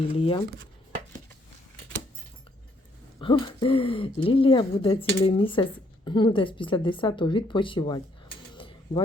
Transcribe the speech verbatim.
Лілія. Лілія буде цілий місяць, ну десь після десятого відпочивати.